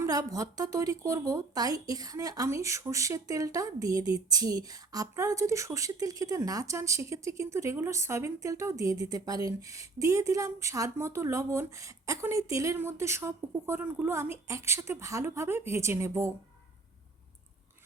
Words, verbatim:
আমরা ভর্তা তৈরি করব, তাই এখানে আমি সর্ষের তেলটা দিয়ে দিচ্ছি। আপনারা যদি সর্ষের তেল খেতে না চান সেক্ষেত্রে কিন্তু রেগুলার সয়াবিন তেলটাও দিয়ে দিতে পারেন। দিয়ে দিলাম স্বাদ মতো লবণ। এখন এই তেলের মধ্যে সব উপকরণগুলো আমি একসাথে ভালোভাবে ভেজে নেব।